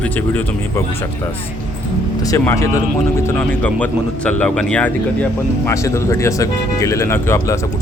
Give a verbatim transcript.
Video तुम्ही बघू शकतास। तसे मासे धरून म्हणून मित्रांनो आम्ही गंमत म्हणून चाललो, कारण याआधी कधी आपण मासे धरूसाठी असं गेलेलं ना, किंवा आपलं असं